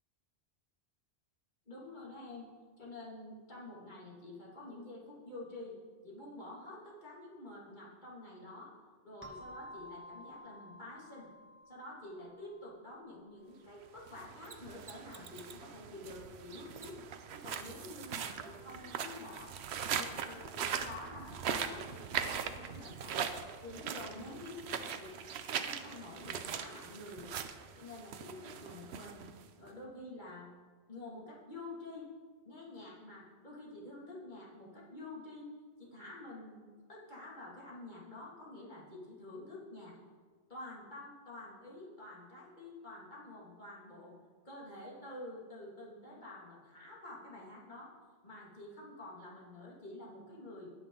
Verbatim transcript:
Đúng rồi đó em, cho nên trong một ngày thì chị phải có những giây phút vô tri, chị buông bỏ hết tất cả những mệt nhọc trong ngày đó, rồi sau đó chị lại cảm giác là mình tái sinh, sau đó chị lại tiếp tục đón những những cái vất vả khác nữa để mà chị có thể chịu được chị lúc trước và những như là cái không buông bỏ thì bây giờ nó biết không mọi người người nên là chị rất là mình rồi đôi khi là ngồi một cách vô tri nghe nhạc, mà đôi khi chị thưởng thức nhạc một cách vô tri, chị thả mình tất cả vào cái âm nhạc đó, có nghĩa là chị chỉ thưởng thức nhạc toàn tâm toàn ý toàn trái tim toàn tâm hồn toàn bộ cơ thể, từ từ từng tế bào là thả vào cái bài hát đó, mà chị không còn là mình nữa, chị là một cái người